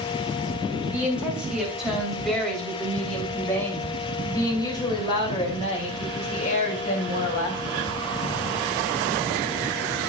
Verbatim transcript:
The intensity of tones varies with the medium conveying them, being usually louder at night because the air is then more elastic.